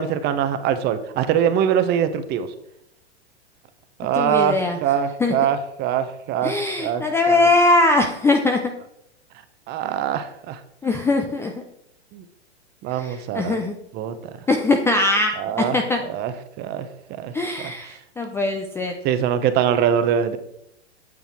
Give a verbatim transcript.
cercanas al Sol. Asteroides muy veloces y destructivos. No tengo idea. Ja, ja, ja, ja, ja, no tengo idea. Ah, ah. Vamos a botar. Ah, ah, ah, ah, ah. No puede ser. Sí, son los que están alrededor de...